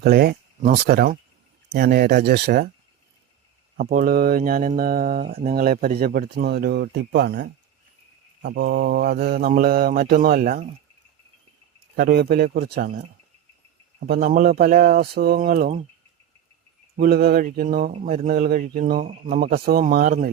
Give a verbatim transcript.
മക്കളെ നമസ്കാരം, ഞാൻ രാജേഷ്. അപ്പോൾ ഞാനിന്ന് നിങ്ങളെ പരിചയപ്പെടുത്തുന്ന ഒരു ടിപ്പാണ്. അപ്പോൾ അത് നമ്മൾ മറ്റൊന്നുമല്ല, കറിവേപ്പിലയെക്കുറിച്ചാണ്. അപ്പോൾ നമ്മൾ പല അസുഖങ്ങളും ഗുളിക കഴിക്കുന്നു, മരുന്നുകൾ കഴിക്കുന്നു, നമുക്ക് അസുഖം മാറുന്നില്ല.